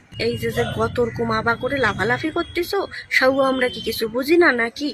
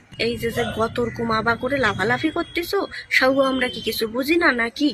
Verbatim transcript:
এই যে যে গত রকম আবা করে লাফালাফি করতেছো, সাউ আমরা কি কিছু বুঝি না নাকি?